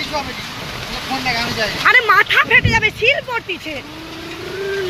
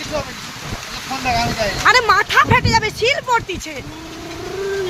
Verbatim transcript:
আরে মাথা ফেটে যাবে, শিল পড়তিছে।